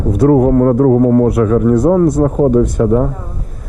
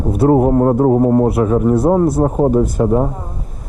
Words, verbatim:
В другому, на другому, може, гарнізон знаходився, да?